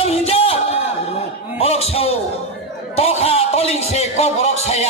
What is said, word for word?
हुन्छ बलक छौ तखा तलिङ से क बरक छया